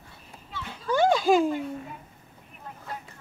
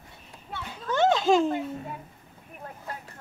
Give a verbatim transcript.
Hey.